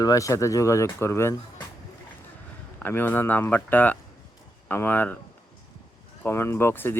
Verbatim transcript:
ভাইয়ের সাথে যোগাযোগ করবেন। আমি ওনার নাম্বারটা আমার কমেন্ট বক্সে